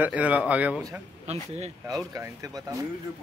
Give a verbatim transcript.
इधर आ गया वो हमसे और का इनसे बताओ।